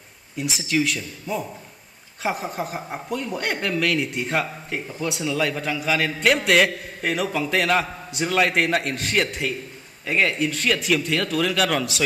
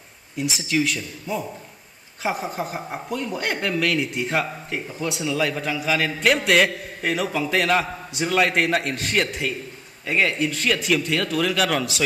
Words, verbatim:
institution mo kha kha kha kha apoi mo e me ni ti kha te ka personal life atang khanin claim te e no pangte na zirlai te na in shiat the ege in shiat thiam the na turin ka ron